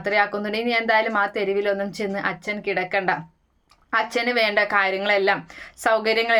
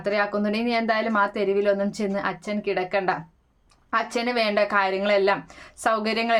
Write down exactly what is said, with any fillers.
അത്രയാക്കുന്നുണ്ടെങ്കിൽ നീ എന്തായാലും ആ തെരുവിലൊന്നും ചെന്ന് അച്ഛൻ കിടക്കണ്ട, അച്ഛന് വേണ്ട കാര്യങ്ങളെല്ലാം സൗകര്യങ്ങൾ